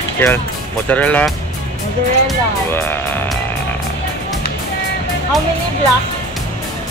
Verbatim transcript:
Ya, mozzarella. Mozzarella. Wow. How many blocks?